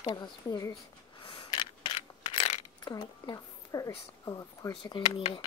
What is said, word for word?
devil's spears. Alright, now first, oh, of course you're gonna need it.